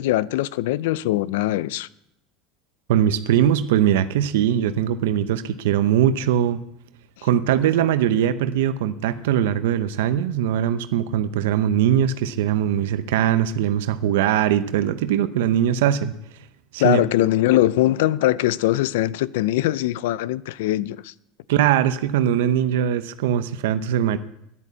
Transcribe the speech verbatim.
llevártelos con ellos o nada de eso? Con mis primos, pues mira que sí, yo tengo primitos que quiero mucho. Con tal vez la mayoría he perdido contacto a lo largo de los años, no éramos como cuando pues éramos niños, que sí éramos muy cercanos, salíamos a jugar y todo es lo típico que los niños hacen. Sin Claro, que los niños los juntan para que todos estén entretenidos y juegan entre ellos. Claro, es que cuando uno es niño es como si fueran tus hermanitos